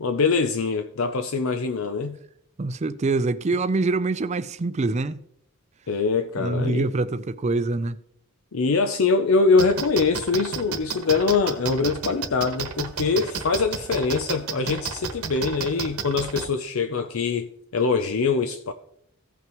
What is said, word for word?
uma belezinha, dá para você imaginar, né? Com certeza. Aqui o homem geralmente é mais simples, né? É, Não cara. liga pra tanta coisa, né? E assim, eu, eu, eu reconheço, isso, isso dela é uma, é uma grande qualidade, né? Porque faz a diferença, a gente se sente bem, né? E quando as pessoas chegam aqui, elogiam o spa,